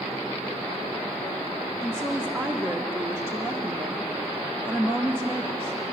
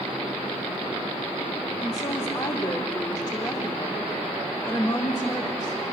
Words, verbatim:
And so is our road bridge to London at a moment's notice.